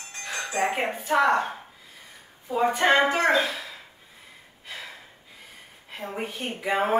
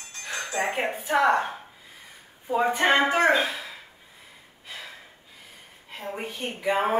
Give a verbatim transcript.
Back at the top. Fourth time through. And we keep going.